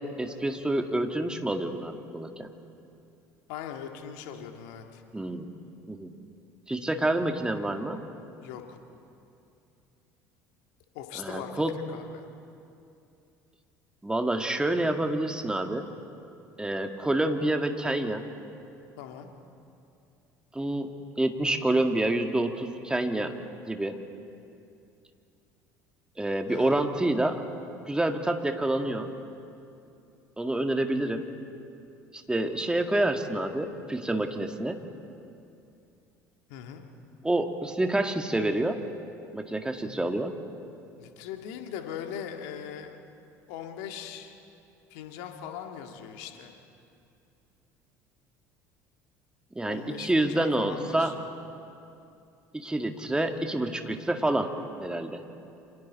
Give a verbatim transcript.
espressoyu öğütülmüş mü alıyordun abi kullanırken? Aynen öğütülmüş alıyordum, evet. Hmm. Hı hı. Filtre kahve makinen var mı? Yok. Ofiste ee, var kol... filtre kahve. Valla şöyle yapabilirsin abi. Ee, Kolombiya ve Kenya. Tamam. Bu yetmiş Kolombiya, yüzde otuz Kenya gibi ee, bir orantıyla güzel bir tat yakalanıyor. Onu önerebilirim. İşte şeye koyarsın abi, filtre makinesine. Hı hı. O size kaç litre veriyor? Makine kaç litre alıyor? Litre değil de böyle e, on beş fincan falan yazıyor işte. Yani iki yüzden olsa iki litre, iki buçuk litre falan herhalde.